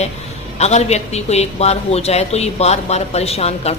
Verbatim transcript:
अगर व्यक्ति को एक बार हो जाए तो ये बार बार परेशान करता